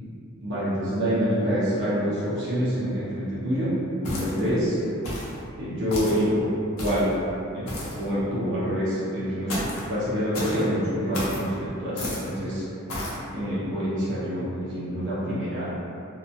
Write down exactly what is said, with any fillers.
Vale, entonces la dinámica es, hay dos opciones en, enfrente tuyo, las ves, eh, yo elijo cuál, en- o bueno, tú al revés, elegimos cuál sería la lotería, pero yo no las conozco todas. Entonces, eh, voy a iniciar yo eligiendo la primera.